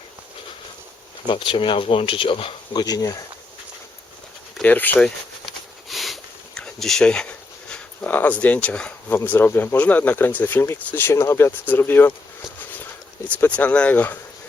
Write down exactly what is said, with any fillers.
Babcia miała włączyć o godzinie pierwszej. Dzisiaj a zdjęcia wam zrobię. Może nawet nakręcę filmik, co dzisiaj na obiad zrobiłem. Nic specjalnego.